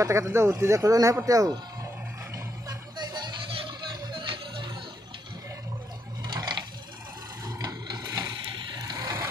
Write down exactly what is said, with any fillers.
kata-kata daw tidak ko na hepot yaw.